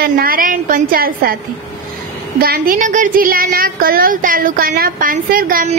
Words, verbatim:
નારાયણ પંચાલ સાથે. ગાંધીનગર જિલ્લાના કલોલ તાલુકાના પાંસર ગામની